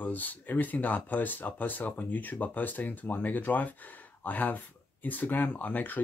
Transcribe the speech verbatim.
because everything that I post, I post it up on YouTube, I post it into my Mega Drive. I have Instagram, I make sure